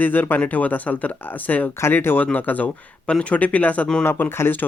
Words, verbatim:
जर पाणी ठेवत असाल तर असे खाली ठेवत नका जाऊ, पण छोटे पिलं असतात म्हणून आपण खालीच ठेवतो.